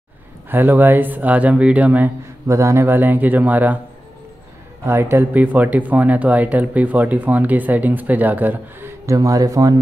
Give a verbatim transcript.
hello guys, आज हम video में बताने वाले हैं कि जो हमारा आईटेल पी फोर्टी फ़ोन है तो आईटेल पी फोर्टी फ़ोन की सेटिंग्स पे जाकर जो हमारे फ़ोन